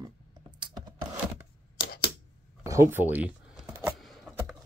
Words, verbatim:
hopefully